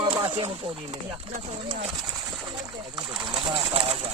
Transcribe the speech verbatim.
Mga base mo po din. Iyak na so niya. Ay, ito po, mabaka.